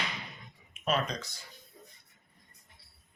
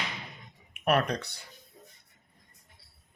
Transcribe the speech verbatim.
आठ एक्स।